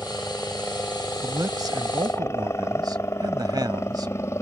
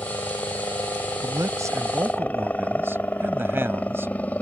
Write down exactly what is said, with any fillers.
The lips and vocal organs, and the hands,